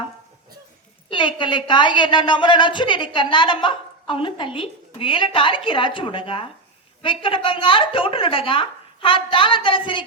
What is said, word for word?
లేక లేక ఎన్నో నమ్ముల నొచ్చు నేను కన్నానమ్మా. అవును తల్లి, వేలటానికి రాచుడగా వెక్కడ బంగారు తోటలుడగా ఆ దాన తన సిరి